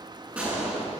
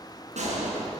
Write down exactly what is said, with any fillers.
(no speech)